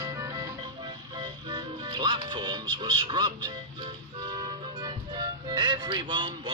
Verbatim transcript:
Platforms were scrubbed. Everyone